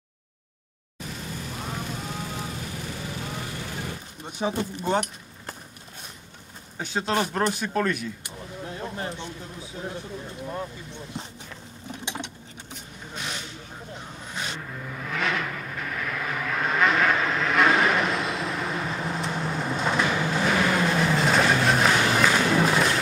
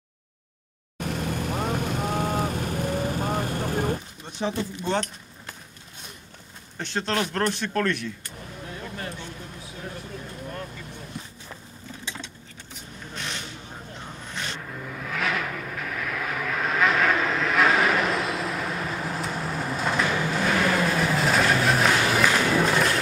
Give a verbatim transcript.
Začíná to fungovat. Ještě to rozbrouš si po lyži.